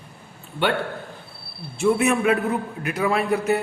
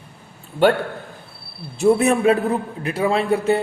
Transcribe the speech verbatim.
but जो भी हम ब्लड ग्रुप डिटरमाइन करते हैं